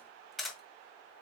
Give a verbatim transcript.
(no speech)